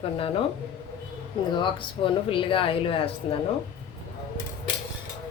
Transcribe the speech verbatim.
కొన్నాను. ఇందులో ఒక స్పూను ఫుల్గా ఆయిల్ వేస్తున్నాను.